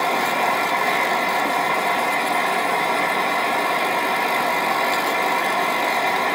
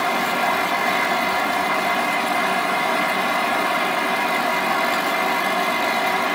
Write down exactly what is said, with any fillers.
(no speech)